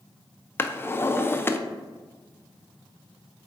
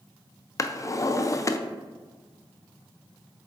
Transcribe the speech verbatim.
(no speech)